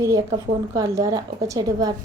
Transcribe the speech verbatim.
మీరు యొక్క phone call ద్వారా ఒక చెడు వార్త